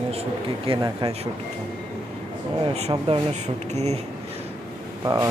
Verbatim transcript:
শুটকি, কেনা খায় শুটকি, সব ধরনের শুটকি পাওয়া